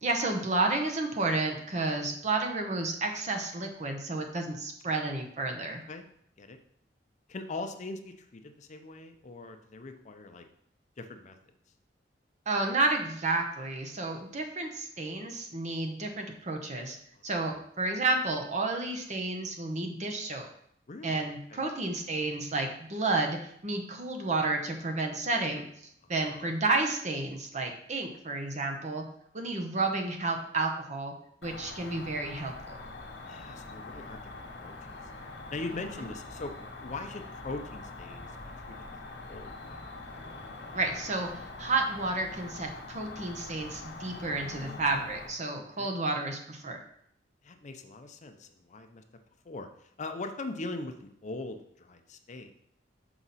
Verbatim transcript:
Yeah, so blotting is important because blotting removes excess liquid so it doesn't spread any further. Okay, get it. Can all stains be treated the same way, or do they require like different methods? Oh, not exactly. So different stains need different approaches. So, for example, oily stains will need dish soap, Really? and Okay. protein stains like blood need cold water to prevent setting. Then, Uh-huh. for dye stains like ink, for example, we'll need rubbing help alcohol, which can be very helpful. Ah, so there really are different approaches. Now you mentioned this. So why should protein stains be treated with cold water? Right, so hot water can set protein stains deeper into the fabric, so Okay. cold water is preferred. That makes a lot of sense and why I've messed up before. Uh, what if I'm dealing with an old dried stain?